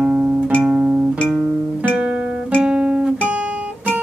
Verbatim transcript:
(no speech)